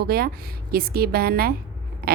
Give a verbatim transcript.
हो गया, किसकी बहन है,